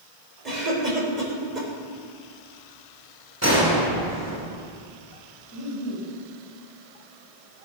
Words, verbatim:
(no speech)